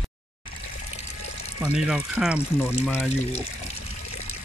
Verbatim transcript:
ตอนนี้เราข้ามถนนมาอยู่